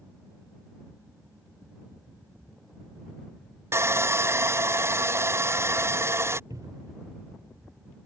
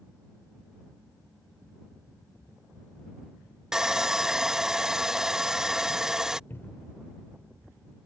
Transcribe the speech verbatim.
(no speech)